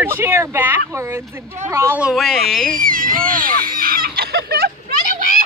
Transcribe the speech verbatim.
chair backwards and crawl away.